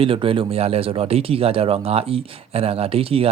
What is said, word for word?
လို့တွဲလို့မရလဲဆိုတော့ဒိဋ္ဌိကကြတော့ငါဤအဲ့ဒါကဒိဋ္ဌိက